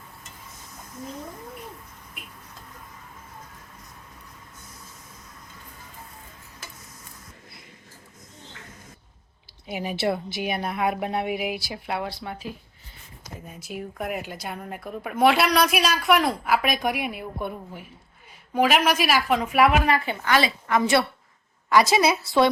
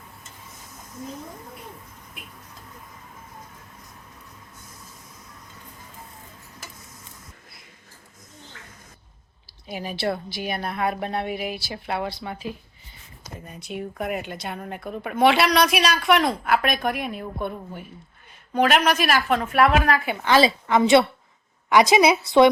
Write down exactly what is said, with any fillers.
એને જો જીયાના હાર બનાવી રહી છે ફ્લાવર્સમાંથી. એને જીવ કરે એટલે જાનુને કરવું પડે. મોઢામાં નથી નાખવાનું, આપણે કરીએ ને એવું કરવું હોય. મોઢામાં નથી નાખવાનું, ફ્લાવર નાખે આલે. આમ જો આ છે ને સોય